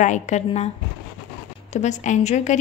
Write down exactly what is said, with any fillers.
Try करना। तो बस एंजॉय करिए।